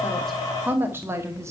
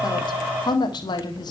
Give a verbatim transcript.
How much later his